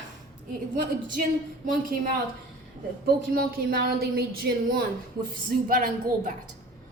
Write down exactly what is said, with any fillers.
when Gen one came out, Pokemon came out and they made Gen one with Zubat and Golbat.